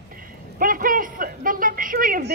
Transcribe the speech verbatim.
But of course, the luxury of this